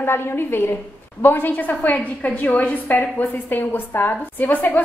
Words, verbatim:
da linha Oliveira. Bom, gente, essa foi a dica de hoje. Espero que vocês tenham gostado. Se você gostou,